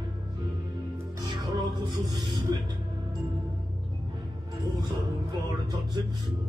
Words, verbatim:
力こそ全て。王座を奪われたゼウスを